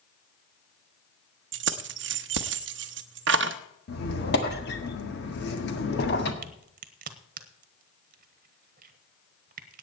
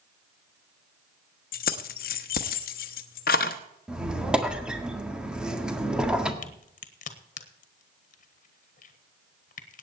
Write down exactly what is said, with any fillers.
(no speech)